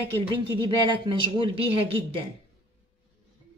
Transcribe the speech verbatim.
البنت دي بالك مشغول بيها جدا.